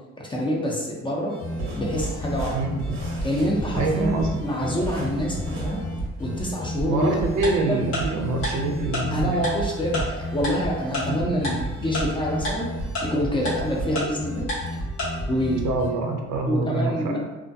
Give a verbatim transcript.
خليك بس بره بحيث حاجه واحده ان انت حرفيا معزول عن الناس كلها والتسع شهور. انا ما قلتش كده والله، انا اتمنى الجيش بتاعي مثلا يكون كده، اتعمل فيها باذن الله. وكمان